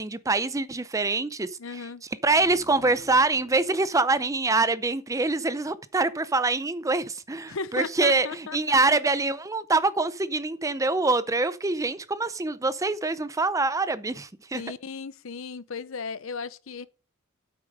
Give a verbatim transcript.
de países diferentes, uhum. que para eles conversarem, em vez de eles falarem em árabe entre eles, eles optaram por falar em inglês, porque em árabe ali um não estava conseguindo entender o outro. Aí eu fiquei, gente, como assim? Vocês dois não falam árabe? Sim, sim, pois é. Eu acho que